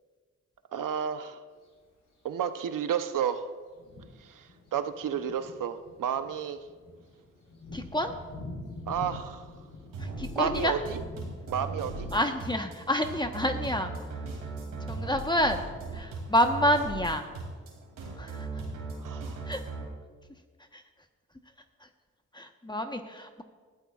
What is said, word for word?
아, 엄마 길을 잃었어. 나도 길을 잃었어. 마음이 기권? 아, 기권이야? 마음이 어디? 마음이 어디? 아니야, 아니야, 아니야. 정답은 맘마미야. 마음이